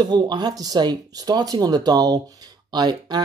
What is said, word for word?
of all, I have to say, starting on the dial, I